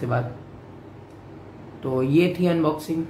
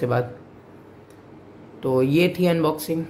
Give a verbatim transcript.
बाद तो ये थी अनबॉक्सिंग।